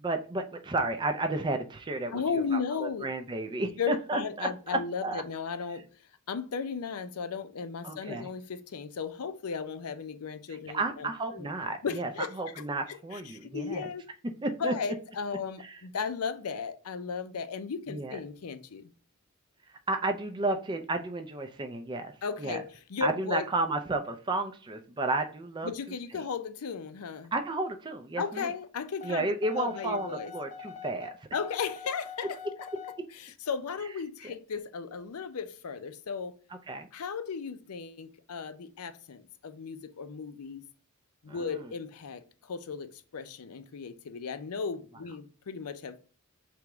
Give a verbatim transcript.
But but but sorry, I I just had to share that with you Oh, about my little no. grandbaby. You're fine. I I love that. Now I don't I'm thirty-nine, so I don't and my son is Okay. only fifteen, so hopefully I won't have any grandchildren I I anytime hope soon. not. Yes, I'm hoping not for you. Yes. Yes, but, um, I love that. I love that, and you can Yes. sing, can't you? I I do love to I do enjoy singing, yes, yes. Okay, I your do not voice call myself a songstress, but I do love But you to can you can sing. hold the tune, huh? I can hold a tune, yes, ma'am. Okay, I can Yeah, kinda it it tell won't by fall your on the voice. floor too fast. Okay. So why don't we take this a a little bit further? So, Okay. how do you think, uh, the absence of music or movies would Mm. impact cultural expression and creativity? I know Wow. we pretty much have